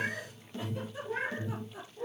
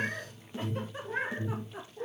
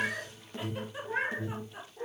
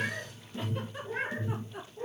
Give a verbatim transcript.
(no speech)